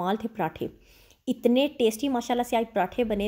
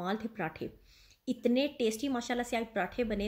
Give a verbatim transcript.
कमाल थे पराठे, इतने टेस्टी माशाल्लाह से आज पराठे बने